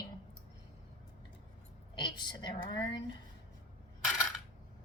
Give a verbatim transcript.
Each to their own.